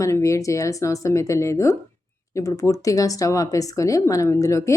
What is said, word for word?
మనం వేడి చేయాల్సిన అవసరం అయితే లేదు. ఇప్పుడు పూర్తిగా స్టవ్ ఆపేసుకొని మనం ఇందులోకి